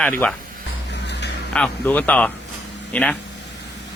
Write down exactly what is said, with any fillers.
ดีกว่าเอาดูกันต่อนี่นะ